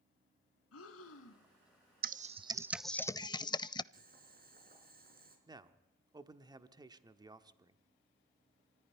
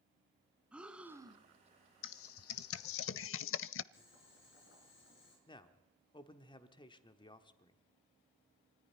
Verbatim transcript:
Now, open the habitation of the offspring.